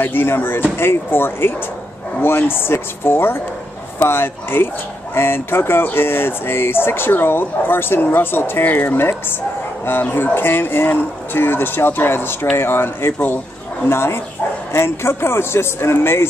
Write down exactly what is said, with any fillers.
I D number is A four eight one six four five eight, and Coco is a six-year-old Parson Russell Terrier mix um, who came in to the shelter as a stray on April ninth. And Coco is just an amazing